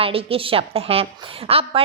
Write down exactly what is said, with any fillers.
पहाड़ी के शब्द हैं। आप